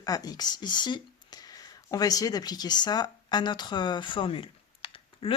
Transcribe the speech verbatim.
A X. Ici, on va essayer d'appliquer ça à notre formule. Le